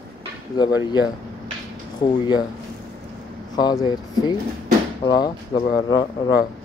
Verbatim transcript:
زبر يا خويا. خا زائد خي. را زبر را را.